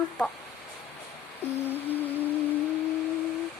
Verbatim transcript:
po. Mm-hmm.